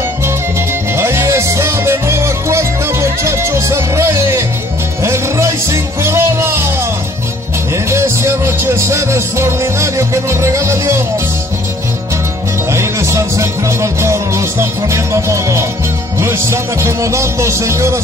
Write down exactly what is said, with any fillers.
Ahí está de nueva cuenta, muchachos, el rey, el rey sin corona. En ese anochecer extraordinario que nos regala Dios. Ahí le están centrando al toro, lo están poniendo a modo, lo están acomodando, señoras.